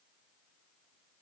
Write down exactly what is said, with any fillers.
(no speech)